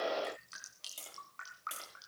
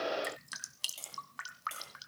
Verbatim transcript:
(no speech)